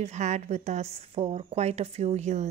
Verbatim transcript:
we've had with us for quite a few years.